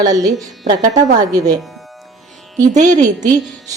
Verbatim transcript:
ಗಳಲ್ಲಿ ಪ್ರಕಟವಾಗಿವೆ. ಇದೇ ರೀತಿ